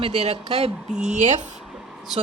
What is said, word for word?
में दे रखा है बी एफ